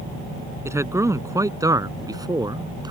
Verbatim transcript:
It had grown quite dark before